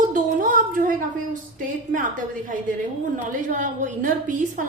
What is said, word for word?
तो दोनों आप जो है काफी उस स्टेट में आते हुए दिखाई दे रहे हो, वो नॉलेज वाला, वो इनर पीस वाला